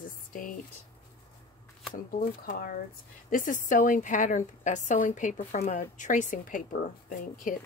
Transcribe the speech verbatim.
Estate. Some blue cards. This is sewing pattern, uh, sewing paper from a tracing paper thing kit.